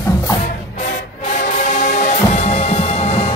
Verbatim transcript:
(no speech)